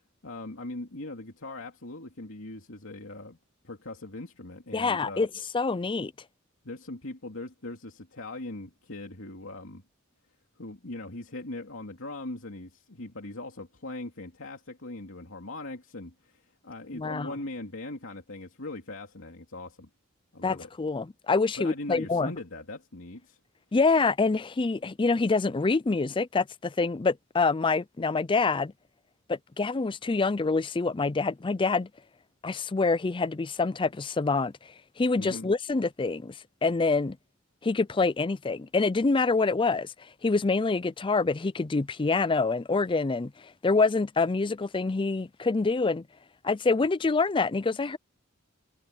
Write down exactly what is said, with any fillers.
Um, I mean, you know, the guitar absolutely can be used as a uh, percussive instrument, and Yeah, uh, it's so neat. there's some people. There's there's this Italian kid who um, who you know he's hitting it on the drums, and he's he but he's also playing fantastically and doing harmonics, and uh, it's a Wow, one man band kind of thing. It's really fascinating. It's awesome. I love that's it. cool. I wish he But I would didn't know play your son more. did that. That's neat. Yeah, and he, you know, he doesn't read music. That's the thing. But uh, my now my dad, but Gavin was too young to really see what my dad. My dad, I swear he had to be some type of savant. He would just Hmm. listen to things and then he could play anything. And it didn't matter what it was. He was mainly a guitar, but he could do piano and organ and there wasn't a musical thing he couldn't do. And I'd say, "When did you learn that?" And he goes, "I heard."